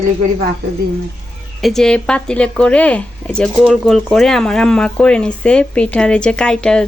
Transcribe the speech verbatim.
এই যে পাতিলে করে এই যে গোল গোল করে আমার আম্মা করে নিছে পিঠার এই যে কাইটা